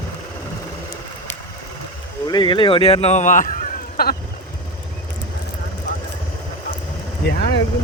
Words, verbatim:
புளி கிளி ஓடியாருனோமா ஏன்